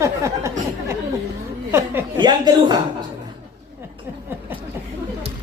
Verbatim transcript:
Yang kedua,